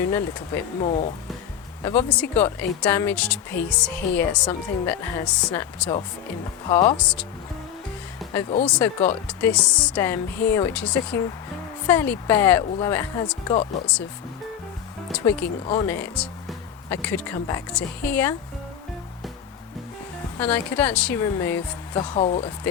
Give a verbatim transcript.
A little bit more. I've obviously got a damaged piece here, something that has snapped off in the past. I've also got this stem here which is looking fairly bare, although it has got lots of twigging on it. I could come back to here and I could actually remove the whole of this